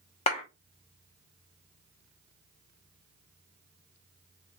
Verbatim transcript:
(no speech)